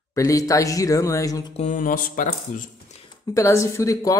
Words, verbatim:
para ele estar girando, né, junto com o nosso parafuso. Um pedaço de fio de cobre